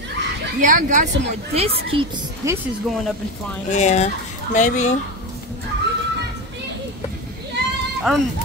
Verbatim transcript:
Yeah, I got some more. This keeps, this is going up and flying. Yeah, maybe. I don't